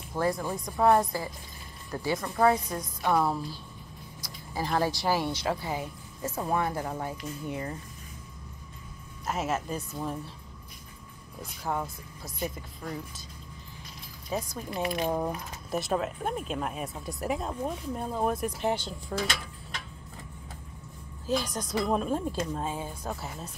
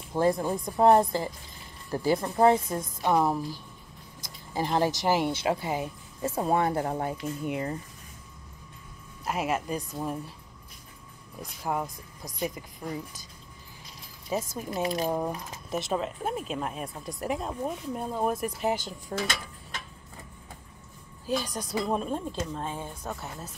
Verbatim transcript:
pleasantly surprised at the different prices um, and how they changed. Okay, it's a wine that I like in here. I got this one. It's called Pacific Fruit. That's sweet mango. That's strawberry. Let me get my ass off this. They got watermelon, or is this passion fruit? Yes, that's sweet one. Let me get my ass. Okay, let's